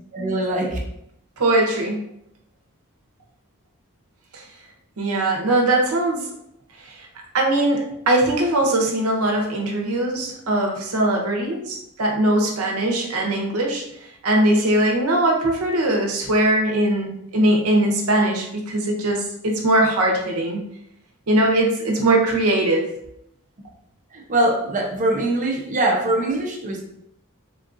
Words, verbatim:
I really like. Poetry. Yeah, no, that sounds. I mean, I think I've also seen a lot of interviews of celebrities that know Spanish and English, and they say like, no, I prefer to swear in in in, in Spanish because it just it's more hard hitting. You know, it's it's more creative. Well, that from English, yeah, from English to